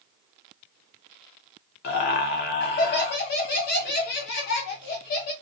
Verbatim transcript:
Ah.